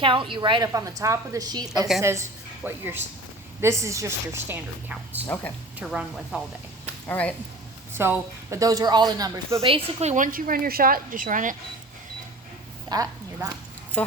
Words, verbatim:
count you write up on the top of the sheet that okay. says what your, this is just your standard counts. Okay. To run with all day. All right. So, but those are all the numbers. But basically, once you run your shot, just run it. That, and you're done.